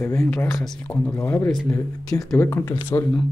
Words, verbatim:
se ven rajas y cuando lo abres le tienes que ver contra el sol, ¿no?